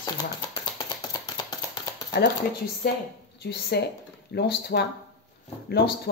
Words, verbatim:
Tu vois. Alors que tu sais, tu sais, lance-toi, lance-toi.